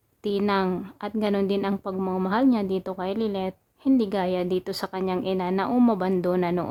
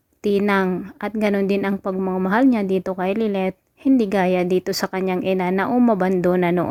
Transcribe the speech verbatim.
Tinang. At ganon din ang pagmamahal niya dito kay Lilet, hindi gaya dito sa kanyang ina na umabandona noon.